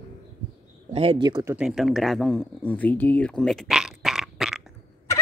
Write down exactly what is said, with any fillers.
É dia que eu tô tentando gravar um, um vídeo e ele começa...